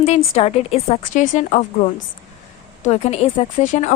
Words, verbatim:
then started a succession of groans. তো এখানে a succession of